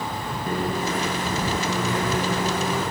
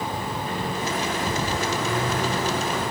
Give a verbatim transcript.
(no speech)